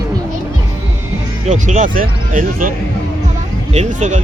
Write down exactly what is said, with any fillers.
Yok şurası. Elini sok. Elini sok.